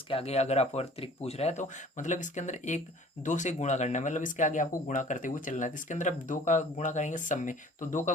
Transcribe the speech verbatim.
इसके आगे अगर आपको अतिरिक्त पूछ रहा है तो मतलब इसके अंदर एक दो से गुणा करना है, मतलब इसके आगे आपको गुणा करते हुए चलना है। तो इसके अंदर आप दो का गुणा करेंगे सब में, तो दो का